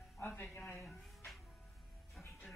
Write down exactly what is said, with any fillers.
Опять я